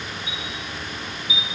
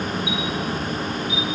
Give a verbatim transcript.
(no speech)